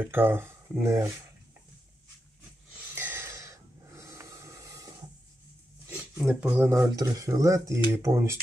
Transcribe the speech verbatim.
яка не не поглинає ультрафіолет і повністю